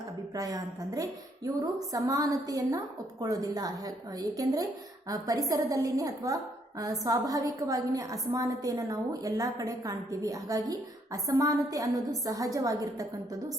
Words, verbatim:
ಅಭಿಪ್ರಾಯ ಅಂತಂದರೆ ಇವರು ಸಮಾನತೆಯನ್ನು ಒಪ್ಕೊಳ್ಳೋದಿಲ್ಲ. ಏಕೆಂದರೆ ಪರಿಸರದಲ್ಲಿನೇ ಅಥವಾ ಸ್ವಾಭಾವಿಕವಾಗಿಯೇ ಅಸಮಾನತೆಯನ್ನು ನಾವು ಎಲ್ಲ ಕಡೆ ಕಾಣ್ತೀವಿ. ಹಾಗಾಗಿ ಅಸಮಾನತೆ ಅನ್ನೋದು ಸಹಜವಾಗಿರ್ತಕ್ಕಂಥದ್ದು,